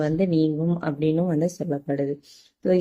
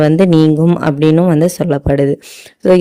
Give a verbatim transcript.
வந்து நீங்கும் அப்படின்னும் வந்து சொல்லப்படுது. ஸோ